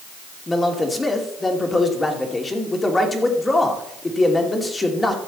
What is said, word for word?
Melancthon Smith then proposed ratification with the right to withdraw if the amendments should not